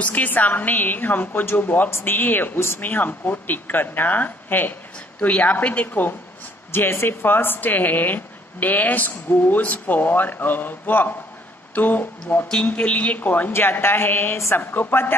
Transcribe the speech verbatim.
उसके सामने हमको जो बॉक्स दिए है उसमें हमको टिक करना है। तो यहाँ पे देखो, जैसे फर्स्ट है dash goes for a walk, तो वॉकिंग के लिए कौन जाता है सबको पता